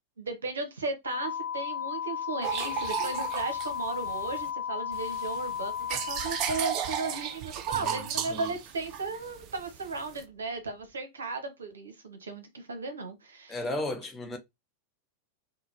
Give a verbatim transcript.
Depende onde você tá, se tem muita influência. Depois da cidade que eu moro hoje, você fala de religião urbana, o pessoal vai ter aquilo ali muito mal. Mas na minha Sim. adolescência eu tava surrounded, né? Eu tava cercada por isso, não tinha muito o que fazer, não. Era ótimo, né?